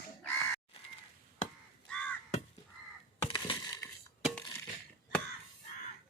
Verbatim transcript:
(no speech)